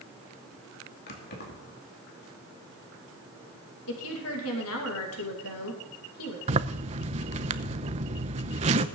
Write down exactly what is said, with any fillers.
If you'd heard him an hour or two ago, he would